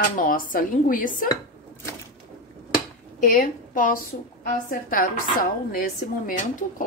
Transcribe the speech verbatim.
a nossa linguiça e posso acertar o sal nesse momento.